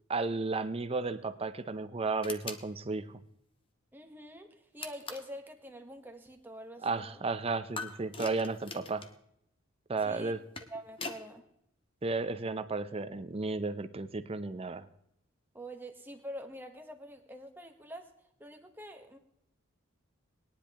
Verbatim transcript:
al amigo del papá que también jugaba béisbol con su hijo. Ujú, y ahí es el que tiene el bunkercito o algo así, Aj- ¿no? Ajá, sí, sí, sí, pero ya no es el papá. O sea, Sí, él- ya me acuerdo. ese ya no aparece en- ni desde el principio ni nada. Oye, sí, pero mira que esa peli- esas películas, lo único que